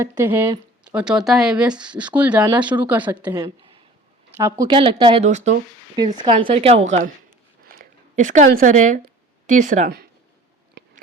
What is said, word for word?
सकते हैं और चौथा है वे स्कूल जाना शुरू कर सकते हैं। आपको क्या लगता है दोस्तों कि इसका आंसर क्या होगा? इसका आंसर है तीसरा।